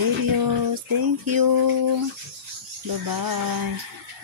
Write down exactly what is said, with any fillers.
videos. Thank you. Bye-bye.